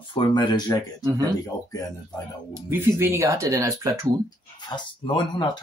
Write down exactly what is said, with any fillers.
Full Metal Jacket. Mhm. Hätte ich auch gerne weiter oben. Wie viel gesehen. Weniger hat er denn als Platoon? Fast neunhundert.